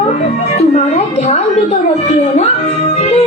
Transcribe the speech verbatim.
तुम्हारा ध्यान भी तो रखती है ना।